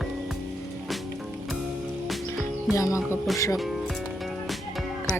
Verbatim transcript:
জামা কাপড় সব